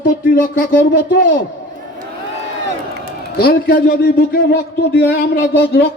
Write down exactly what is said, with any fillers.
সম্পত্তি রক্ষা করব তো কালকে যদি বুকের রক্ত দিয়ে আমরা